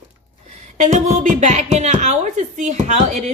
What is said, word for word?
And then we'll be back in an hour to see how it is